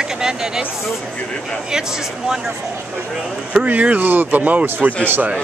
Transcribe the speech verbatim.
recommend it. It's, it's just wonderful. Who uses it the most, would you say?